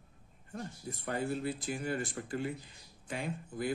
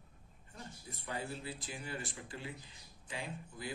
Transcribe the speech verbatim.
This five will be changed respectively time, wave